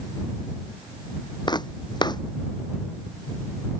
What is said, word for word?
(no speech)